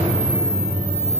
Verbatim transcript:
(no speech)